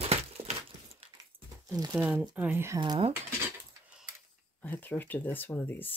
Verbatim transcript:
And then I have, I had thrifted this, one of these